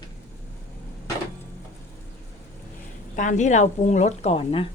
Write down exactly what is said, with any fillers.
การที่เราปรุงรสก่อนนะ